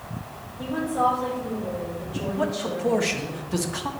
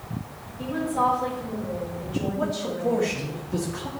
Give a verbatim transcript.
He went softly through the wood. What proportion does